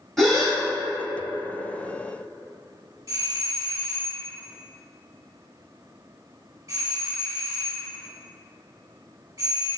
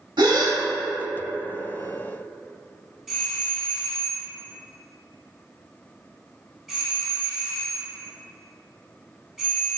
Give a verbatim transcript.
(no speech)